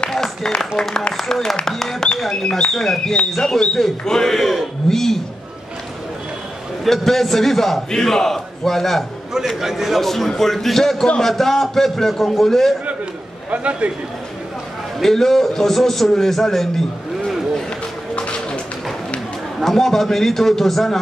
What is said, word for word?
Parce que formation est bien, puis animation est bien. Ils ont été? Oui. Oui. Le peuple, c'est viva. Viva. Voilà. Chers combattants, peuple congolais, et là, tous sur les lundi. Na moi, pas venir tous